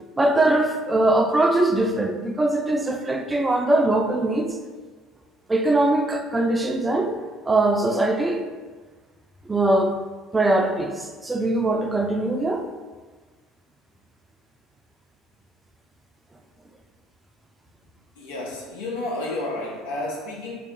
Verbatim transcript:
But the ref- uh, approach is different because it is reflecting on the local needs, economic conditions, and uh, society uh, priorities. So, do you want to continue here? Yes, you know, uh, you are right. Uh, speaking